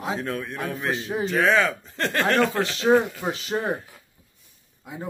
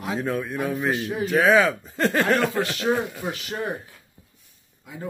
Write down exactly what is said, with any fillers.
I, you know, you know I know me. Sure jab. I know for sure, for sure. I know.